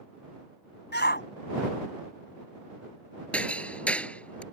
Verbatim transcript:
(no speech)